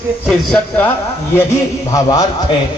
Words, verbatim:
शीर्षक का यही भावार्थ है।